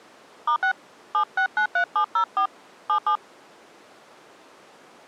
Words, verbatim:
(no speech)